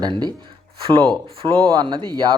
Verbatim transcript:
అండి flow flow అన్నది yeah